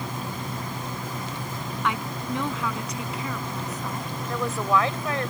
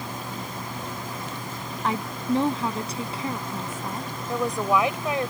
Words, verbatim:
I know how to take care of myself. There was a wildfire